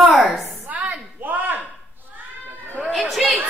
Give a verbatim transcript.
Cars. One. One. It cheats.